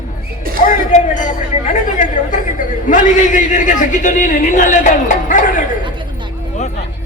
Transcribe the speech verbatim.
ನನಗೆ ಇದರಿಗೆ ಸಕ್ಕಿದ್ದು ನೀನು ನಿನ್ನಲ್ಲೇ ಕಾಣುವುದು